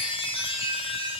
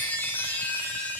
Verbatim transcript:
(no speech)